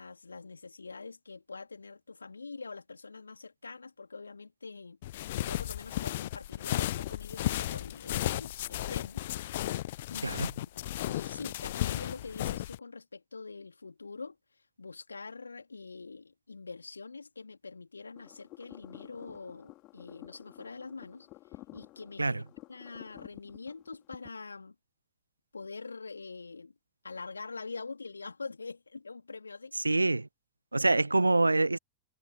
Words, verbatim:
las, las necesidades que pueda tener tu familia o las personas más cercanas, porque obviamente con respecto del futuro, buscar eh, inversiones que me permitieran hacer que el dinero eh, no se me fuera de las manos y que me claro. generara rendimientos para poder eh, alargar la vida útil, digamos, de, de un premio así. Sí, o sea, es como... Es